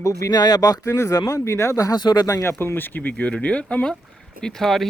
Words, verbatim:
Bu binaya baktığınız zaman bina daha sonradan yapılmış gibi görülüyor ama bir tarihi